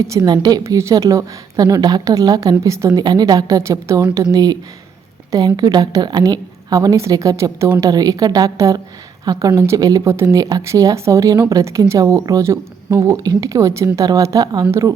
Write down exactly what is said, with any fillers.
ఇచ్చిందంటే ఫ్యూచర్లో తను డాక్టర్లా కనిపిస్తుంది అని డాక్టర్ చెప్తూ ఉంటుంది. థ్యాంక్ యూ డాక్టర్ అని అవని శ్రీకర్ చెప్తూ ఉంటారు. ఇక డాక్టర్ అక్కడి నుంచి వెళ్ళిపోతుంది. అక్షయ, శౌర్యను బ్రతికించావు. రోజు నువ్వు ఇంటికి వచ్చిన తర్వాత అందరూ